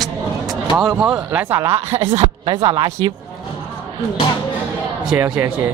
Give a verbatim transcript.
เพราะเพราะไร้สาระไอ้สัตว์ไร้สาระคลิปโอเคโอเคโอเค